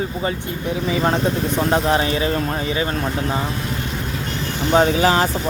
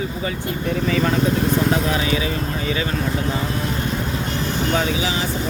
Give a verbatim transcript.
புகழ்ச்சி பெருமை வணக்கத்துக்கு சொந்தக்காரன் இறைவன் இறைவன் மட்டும்தான். நம்ம அதுக்கெல்லாம் ஆசைப்பட